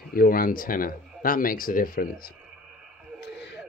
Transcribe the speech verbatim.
your antenna. That makes a difference.